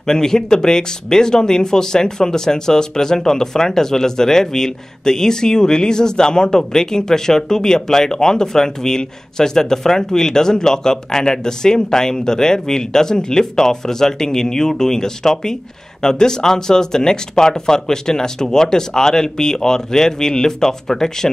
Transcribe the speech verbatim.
When we hit the brakes, based on the info sent from the sensors present on the front as well as the rear wheel, the E C U releases the amount of braking pressure to be applied on the front wheel such that the front wheel doesn't lock up and at the same time the rear wheel doesn't lift off, resulting in you doing a stoppie. Now this answers the next part of our question as to what is R L P or rear wheel lift off protection.